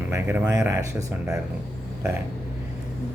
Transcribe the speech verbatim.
ഭയങ്കരമായ റാഷസ് ഉണ്ടായിരുന്നു.